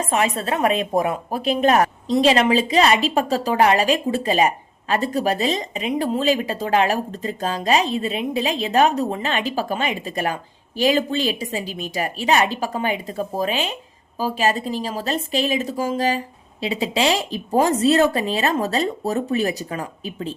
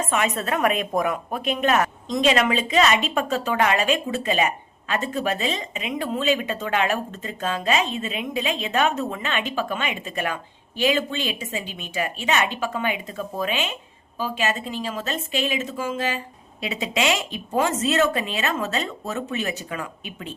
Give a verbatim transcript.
சாய் சதுரம் வரைய போறோம். ஓகேங்களா? இங்க நம்மளுக்கு அடிப்பக்கத்தோட அளவே கொடுக்கல, அதுக்கு பதில் ரெண்டு மூலை விட்டத்தோட அளவு கொடுத்திருக்காங்க. இது ரெண்டுல ஏதாவது ஒண்ணு அடிப்பக்கமா எடுத்துக்கலாம். ஏழு புள்ளி எட்டு சென்டிமீட்டர் இதை அடிப்பக்கமா எடுத்துக்க போறேன். ஓகே, அதுக்கு நீங்க முதல் ஸ்கேல் எடுத்துக்கோங்க. எடுத்துட்டேன். இப்போ ஜீரோக்கு நேரா முதல் ஒரு புள்ளி வச்சுக்கணும். இப்படி